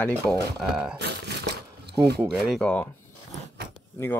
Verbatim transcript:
呢、這個誒 Google 嘅呢個呢、這個